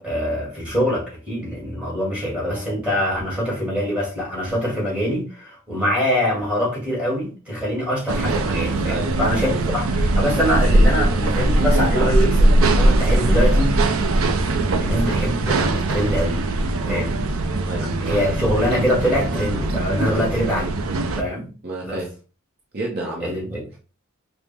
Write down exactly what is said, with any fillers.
آه، في شغلك اكيد، لان الموضوع مش هيبقى بس انت انا شاطر في مجالي بس، لا انا شاطر في مجالي ومعايا مهارات كتير قوي تخليني اشطر حاجه في مجالي، فاهم؟ فانا شايف بصراحه. بس انا اللي انا بكلمك بس عن الاي اكس، انت عايز دلوقتي الناس بتحب الترند قوي، فاهم؟ هي شغلانه كده طلعت ترند، فانا طلعت ترند عليه، فاهم؟ ما بس فاهم جدا هي دي عامة. الفكره.